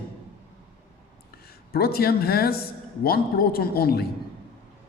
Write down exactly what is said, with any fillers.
Protium has one proton only.